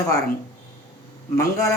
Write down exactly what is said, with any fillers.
వారము మంగళ